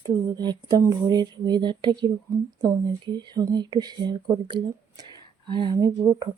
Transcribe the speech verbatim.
তো একদম ভোরের ওয়েদারটা কীরকম তোমাদেরকে সঙ্গে একটু শেয়ার করে দিলাম। আর আমি পুরো ঠক